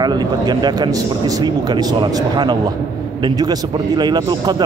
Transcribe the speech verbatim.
Lipat gandakan seperti seribu kali sholat, subhanallah. Dan juga seperti Lailatul Qadar.